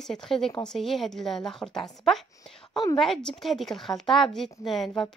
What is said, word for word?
سي تري ديكونسيي هاد الاخر تاع الصباح. ومن بعد جبت هذيك الخلطه بديت نفابوري